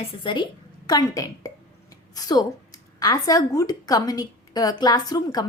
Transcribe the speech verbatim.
necessary content. So as a good communi- uh, classroom communication